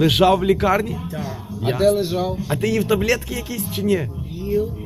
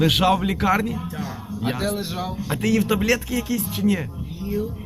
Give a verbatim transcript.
Лежав в лікарні? Так. А Я... де лежав? А ти їв таблетки якісь чи ні? Їв.